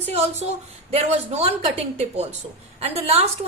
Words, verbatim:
also there was non-cutting tip also. And the last one